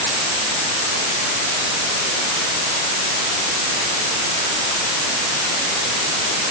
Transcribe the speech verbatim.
(no speech)